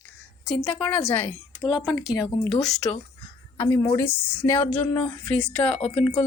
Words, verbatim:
চিন্তা করা যায় পোলাপান কীরকম দুষ্ট। আমি মরিচ নেওয়ার জন্য ফ্রিজটা ওপেন করলাম,